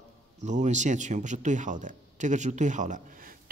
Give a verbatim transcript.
螺纹线全部是对好的，这个是对好了。